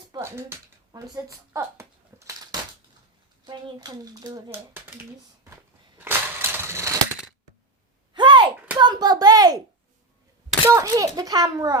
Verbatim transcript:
button once it's up. Then you can do this. Hey, Bumblebee! Don't hit the camera.